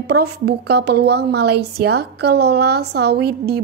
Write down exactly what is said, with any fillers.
Pemprov buka peluang Malaysia kelola sawit di